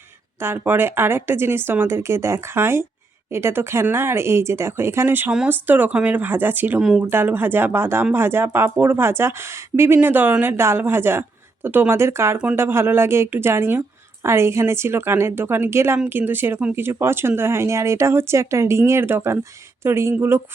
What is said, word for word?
তারপরে আরেকটা জিনিস তোমাদেরকে দেখাই, এটা তো খেলনা। আর এই যে দেখো এখানে সমস্ত রকমের ভাজা ছিল, মুগ ডাল ভাজা, বাদাম ভাজা, পাঁপড় ভাজা, বিভিন্ন ধরনের ডাল ভাজা। তো তোমাদের কার কোনটা ভালো লাগে একটু জানিও। আর এখানে ছিল কানের দোকান, গেলাম কিন্তু সেরকম কিছু পছন্দ হয়নি। আর এটা হচ্ছে একটা রিংয়ের দোকান, তো রিংগুলো